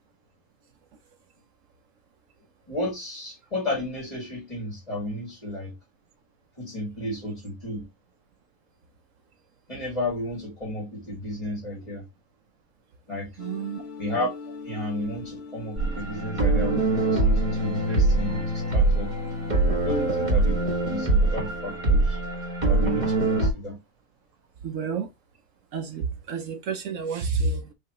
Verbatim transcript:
What's what are the necessary things that we need to like put in place or to do whenever we want to come up with a business idea? Like we have yeah, and we want to come up with a business idea, we're looking for something to invest in to start off. What do you think are the most important factors that we need to consider? Well, as a as a person that wants to